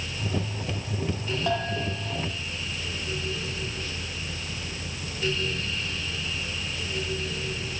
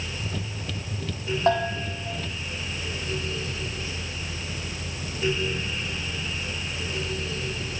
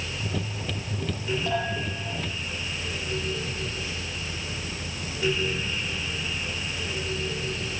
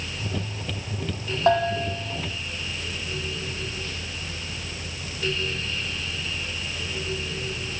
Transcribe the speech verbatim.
(no speech)